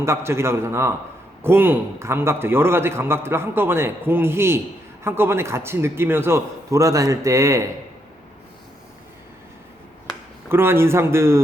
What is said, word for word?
감각적이라고 그러잖아. 공, 감각적, 여러 가지 감각들을 한꺼번에, 공희, 한꺼번에 같이 느끼면서 돌아다닐 때 그러한 인상들